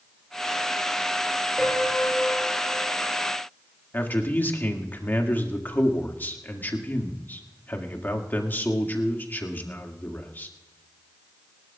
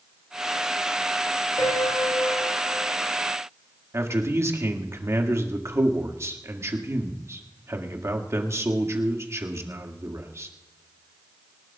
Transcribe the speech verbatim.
After these came the commanders of the cohorts and tribunes, having about them soldiers chosen out of the rest.